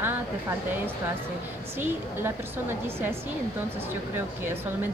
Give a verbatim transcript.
ah, te falta esto, así. Si la persona dice así, entonces yo creo que solamente